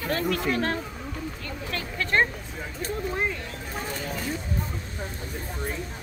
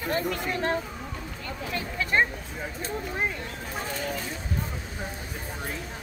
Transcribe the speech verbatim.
Goofy. Take picture?